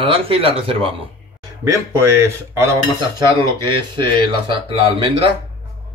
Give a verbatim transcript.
naranja y la reservamos. Bien, pues ahora vamos a echar lo que es eh, la, la almendra.